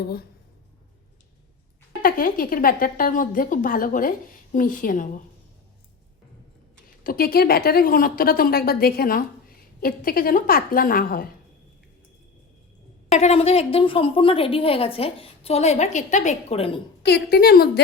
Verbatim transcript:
এটাকে কেকের ব্যাটারটার মধ্যে খুব ভালো করে মিশিয়ে নেব। তো কেকের ব্যাটারের ঘনত্বটা তোমরা একবার দেখে নাও, এর থেকে যেন পাতলা না হয়। ব্যাটার আমাদের একদম সম্পূর্ণ রেডি হয়ে গেছে। চলো এবার কেকটা বেক করে নিই। কেক টিনের মধ্যে